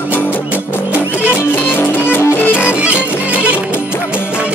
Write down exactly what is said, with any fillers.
(no speech)